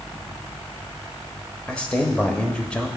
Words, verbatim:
I stand by Andrew Johnson.